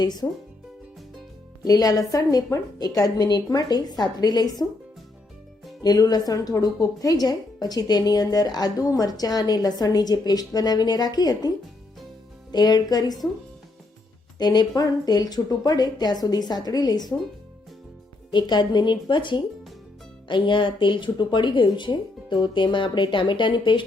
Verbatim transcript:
લઈશું. લીલા લસણને પણ એકાદ મિનિટ માટે સાતળી લઈશું. લીલું લસણ થોડું કૂક થઈ જાય પછી તેની અંદર આદુ, મરચાં અને લસણની જે પેસ્ટ બનાવીને રાખી હતી તે એડ કરીશું. તેને પણ તેલ છૂટું પડે ત્યાં સુધી સાતળી લઈશું. એકાદ મિનિટ પછી અહીંયા તેલ છૂટું પડી ગયું છે તો તેમાં આપણે ટામેટાની પેસ્ટ